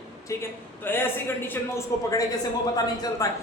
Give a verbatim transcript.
ठीक है, तो ऐसी कंडीशन में उसको पकड़े कैसे वो पता नहीं चलता।